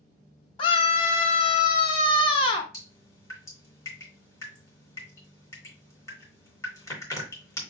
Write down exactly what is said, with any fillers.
(no speech)